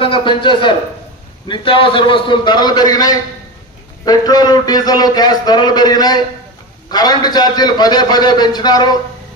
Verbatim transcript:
పెంచేశారు. నిత్యావసర వస్తువుల ధరలు పెరిగినాయి, పెట్రోల్ డీజిల్ గ్యాస్ ధరలు పెరిగినాయి, కరెంటు ఛార్జీలు పదే పదే పెంచినారు.